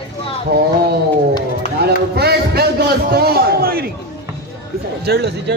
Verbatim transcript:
Oh, now the first field goal score. Jerlo, si Jerlo.